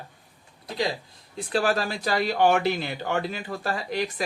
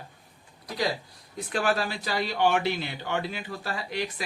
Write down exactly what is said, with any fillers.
ठीक है। इसके बाद हमें चाहिए ऑर्डिनेट। ऑर्डिनेट होता है एक